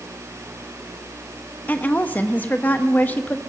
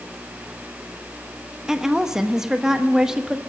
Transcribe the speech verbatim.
And Allison has forgotten where she put